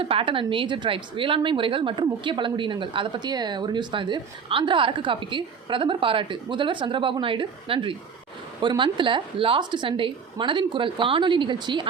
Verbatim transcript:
Pattern and major tribes வேளாண்மை முறைகள் மற்றும் முக்கிய பழங்குடியினங்கள் அதை பற்றிய ஒரு நியூஸ் தான் இது. ஆந்திரா அரக்கு காப்பிக்கு பிரதமர் பாராட்டு, முதல்வர் சந்திரபாபு நாயுடு நன்றி. ஒரு மந்தில் லாஸ்ட் சண்டே மனதின் குரல் வானொலி நிகழ்ச்சி